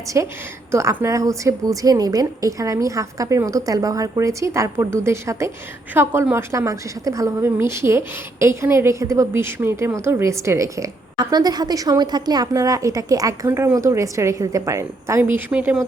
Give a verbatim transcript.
আছে, তো আপনারা হচ্ছে বুঝে নেবেন। এখানে আমি হাফ কাপের মতো তেল ব্যবহার করেছি। তারপর দুধের সাথে সকল মশলা মাংসের সাথে ভালোভাবে মিশিয়ে এইখানে রেখে দেবো বিশ মিনিটের মতো রেস্টে রেখে। আপনাদের হাতে সময় থাকলে আপনারা এটাকে এক ঘন্টার মতো রেস্টে রেখে দিতে পারেন। তো আমি বিশ মিনিটের মতো